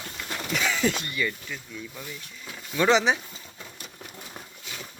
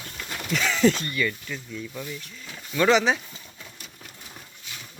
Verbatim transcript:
ഇങ്ങോട്ട് വന്നേ.